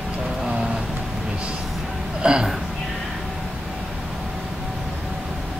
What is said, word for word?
Uh, yes.